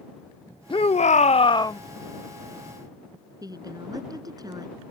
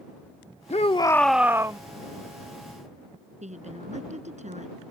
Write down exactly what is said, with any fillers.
To um. He had been elected to tell it.